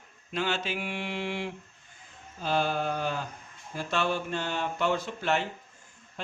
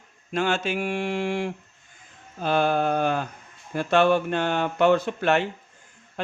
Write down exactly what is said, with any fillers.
ng ating uh, tinatawag na power supply.